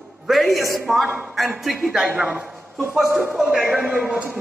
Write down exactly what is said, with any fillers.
very smart and tricky diagrams. So first of all, diagram you are watching